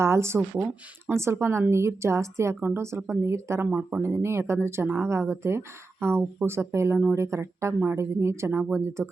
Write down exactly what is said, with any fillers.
ದಾಲ್ soap ಒಂದು ಸ್ವಲ್ಪ ನಾನು ನೀರು ಜಾಸ್ತಿ ಹಾಕ್ಕೊಂಡು ಸ್ವಲ್ಪ ನೀರು ಥರ ಮಾಡ್ಕೊಂಡಿದ್ದೀನಿ, ಯಾಕಂದರೆ ಚೆನ್ನಾಗಾಗುತ್ತೆ. ಉಪ್ಪು ಸಪ್ಪೆ ಎಲ್ಲ ನೋಡಿ ಕರೆಕ್ಟಾಗಿ ಮಾಡಿದ್ದೀನಿ, ಚೆನ್ನಾಗಿ ಬಂದಿತ್ತು.